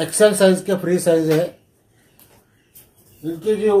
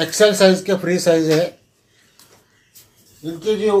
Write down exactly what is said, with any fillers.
XL size के free size है। इनकी जो